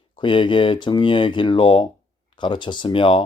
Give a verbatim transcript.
그에게 정의의 길로 가르쳤으며